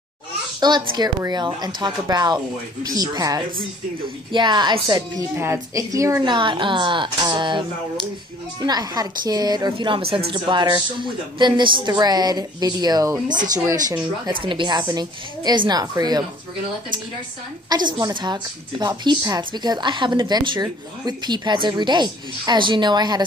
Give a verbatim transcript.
Let's get real and talk about pee pads. Yeah, I said pee pads. If you're not, uh, um, you're not had a kid, or if you don't have a sensitive bladder, then this thread video situation that's going to be happening is not for you. I just want to talk about pee pads because I have an adventure with pee pads every day. As you know, I had a